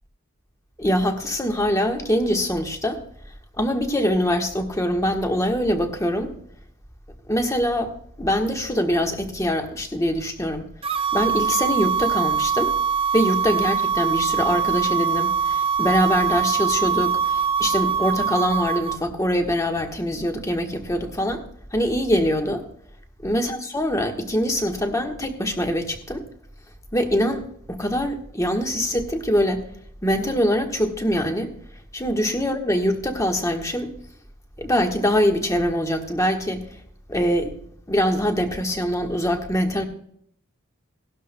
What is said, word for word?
Ya haklısın, hala genciz sonuçta. Ama bir kere üniversite okuyorum. Ben de olaya öyle bakıyorum. Mesela bende şu da biraz etki yaratmıştı diye düşünüyorum. Ben ilk sene yurtta kalmıştım. Ve yurtta gerçekten bir sürü arkadaş edindim. Beraber ders çalışıyorduk. İşte ortak alan vardı, mutfak. Orayı beraber temizliyorduk, yemek yapıyorduk falan. Hani iyi geliyordu. Mesela sonra ikinci sınıfta ben tek başıma eve çıktım. Ve inan o kadar yalnız hissettim ki böyle mental olarak çöktüm yani. Şimdi düşünüyorum da yurtta kalsaymışım e, belki daha iyi bir çevrem olacaktı. Belki e, biraz daha depresyondan uzak, mental